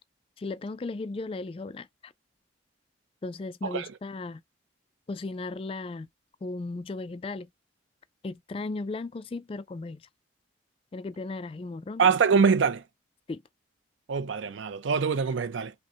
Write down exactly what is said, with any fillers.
Si la tengo que elegir yo, la elijo blanca. Entonces me Ok. gusta cocinarla con muchos vegetales. Extraño blanco, sí, pero con vegetales. Tiene que tener ají morrón. Pasta con vegetales. Sí, Oh, padre amado, todo te gusta con vegetales.